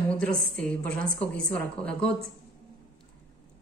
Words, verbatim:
múdrosti, božanskog izvora koga god